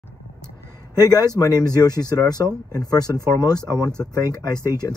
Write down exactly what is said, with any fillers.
Hey guys, my name is Yoshi Sudarso, and first and foremost, I wanted to thank iStage